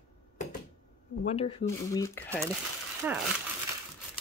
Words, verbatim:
I wonder who we could have.